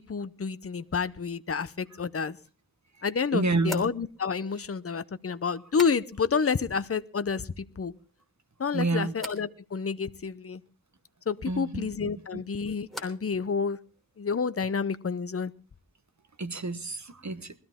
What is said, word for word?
people do it in a bad way that affects others. At the end of the day, Yeah. all these our emotions that we're talking about, do it, but don't let it affect others people. Don't let it Yeah. affect other people negatively. So people pleasing can be can be a whole is a whole dynamic on its own. It is. It